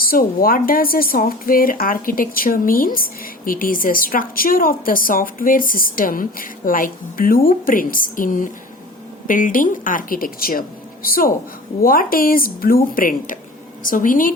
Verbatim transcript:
So what does a software architecture means? It is a structure of the software system like blueprints in building architecture. So what is blueprint? So we need